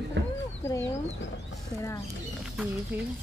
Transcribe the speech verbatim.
No creo. Será. Sí, sí.